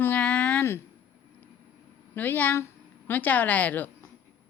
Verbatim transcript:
ทำงานหนูยังหนูจะเอาอะไรลูก